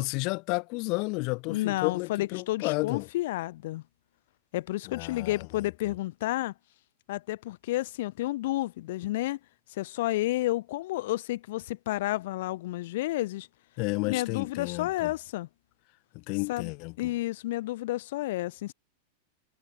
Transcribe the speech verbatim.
Você já tá acusando, já tô Não, eu ficando aqui falei que estou preocupado. desconfiada. É por isso que eu te liguei para poder Nada. perguntar, até porque assim, eu tenho dúvidas, né? Se é só eu, como eu sei que você parava lá algumas vezes, É, mas minha tem dúvida é só tempo. essa, Tem sabe? tempo. Isso, minha dúvida é só essa.